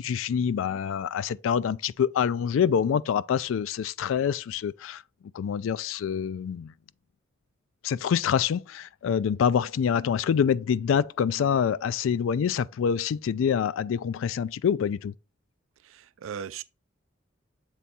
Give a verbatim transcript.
tu finis, bah, à cette période un petit peu allongée, bah, au moins tu auras pas ce ce stress ou ce ou comment dire? Ce, mmh, cette frustration, heu, de ne pas avoir fini à temps. Est-ce que de mettre des dates comme ça, heu, assez éloignées, ça pourrait aussi t'aider à à décompresser un petit peu ou pas du tout? Heu,